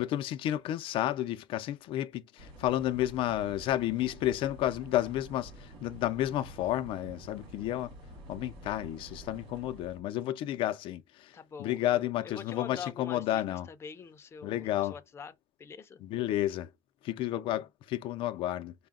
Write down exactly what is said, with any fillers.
Eu tô me sentindo cansado de ficar sempre repetir, falando a mesma, sabe, me expressando com as, das mesmas, da, da mesma forma, é, sabe? Eu queria aumentar isso, isso tá me incomodando. Mas eu vou te ligar sim. Tá bom. Obrigado, hein, Eu Matheus? vou Não te vou mais mandar te algumas incomodar, dicas não. também no seu, no seu Legal, WhatsApp, beleza? beleza. Fico, fico no aguardo.